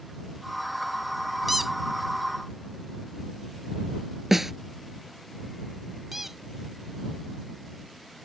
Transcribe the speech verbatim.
(no speech)